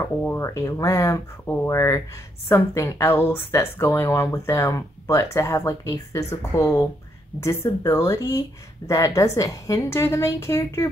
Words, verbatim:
or a limp or something else that's going on with them, but to have like a physical disability that doesn't hinder the main character